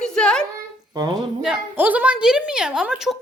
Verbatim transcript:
güzel. Bana olur mu? Ya, o zaman geri mi yem? Ama çok